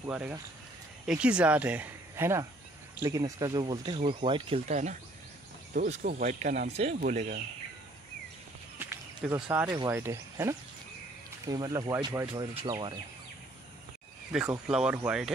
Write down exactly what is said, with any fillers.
पुकारेगा। एक ही ज़ात है है ना, लेकिन इसका जो बोलते हैं वो वाइट खिलता है ना, तो उसको वाइट का नाम से बोलेगा। देखो सारे वाइट है है ना, ये मतलब वाइट वाइट वाइट फ्लावर है। देखो फ्लावर वाइट है।